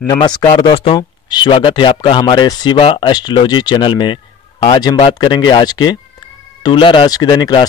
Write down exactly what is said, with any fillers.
नमस्कार दोस्तों, स्वागत है आपका हमारे शिवा एस्ट्रोलॉजी चैनल में। आज हम बात करेंगे आज के तुला राशि की दैनिक राशि